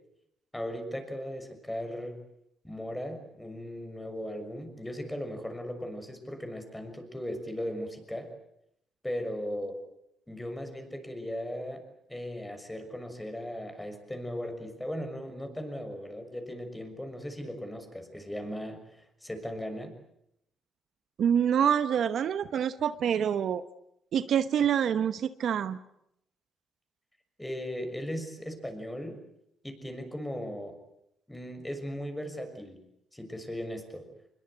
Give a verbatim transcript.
Ahorita acaba de sacar Mora un nuevo álbum. Yo sé que a lo mejor no lo conoces porque no es tanto tu estilo de música, pero yo más bien te quería eh, hacer conocer a, a este nuevo artista. Bueno, no, no tan nuevo, ¿verdad? Ya tiene tiempo. No sé si lo conozcas, que se llama C. Tangana. No, de verdad no lo conozco, pero ¿y qué estilo de música? Eh, él es español y tiene como... mm, es muy versátil, si te soy honesto.